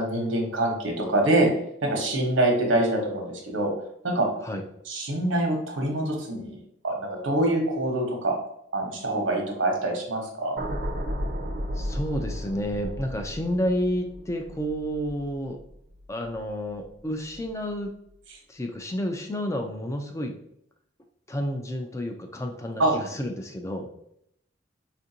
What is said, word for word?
人間関係とかで、なんか信頼って大事だと思うんですけど、なんかはい。信頼を取り戻すに、あ、なんかどういう行動とか、あの、した方がいいとかあったりしますか？そうですね。なんか信頼ってこう、あの、失うっていうか、信頼を失うのはものすごい単純というか簡単な気あ、がするんですけど、